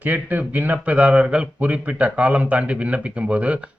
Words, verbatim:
கேட்டு விண்ணப்பதாரர்கள் குறிப்பிட்ட காலம் தாண்டி விண்ணப்பிக்கும் போது